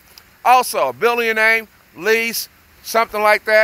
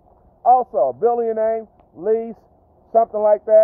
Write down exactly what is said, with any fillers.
Also, building your name, lease, something like that.